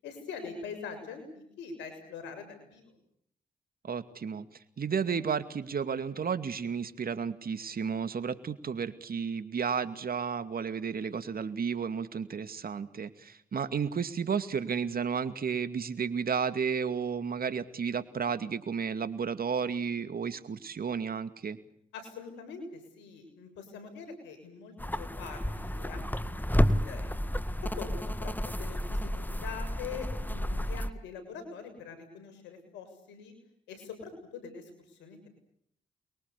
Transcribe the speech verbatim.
e sia dei paesaggi antichi da esplorare dal vivo. Ottimo. L'idea dei parchi geopaleontologici mi ispira tantissimo, soprattutto per chi viaggia, vuole vedere le cose dal vivo, è molto interessante. Ma in questi posti organizzano anche visite guidate o magari attività pratiche come laboratori o escursioni anche. Assolutamente sì, mhmm, possiamo dire che in molti geoparchi c'è anche un guide che comunica delle visite guidate e anche dei laboratori per a riconoscere fossili e soprattutto delle escursioni tematiche.